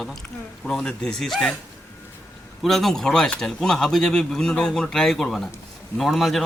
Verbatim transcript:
পুরো আমাদের দেশি স্টাইল, পুরো একদম ঘরোয়া স্টাইল, কোনো হাবি যাবি বিভিন্ন রকম কোনো ট্রাই করবে না, নর্মাল যেটা